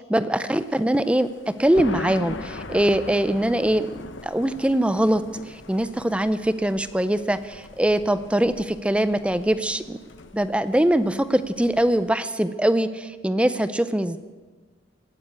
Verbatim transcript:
بابقى خايفة إن أنا إيه أتكلم معاهم، آآ آآ إن أنا إيه أقول كلمة غلط، الناس تاخد عني فكرة مش كويسة، آآ طب طريقتي في الكلام ما تعجبش، بابقى دايمًا بافكر كتير أوي وباحسب أوي الناس هتشوفني إز